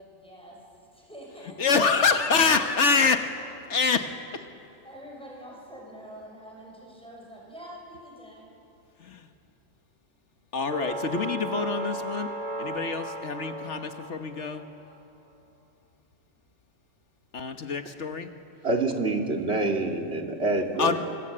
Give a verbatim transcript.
Yes. Everybody else said no, and then it just shows up. Yeah, be the dick. All right, so do we need to vote on this one? Anybody else have any comments before we go on to the next story? I just need the name and address. Uh,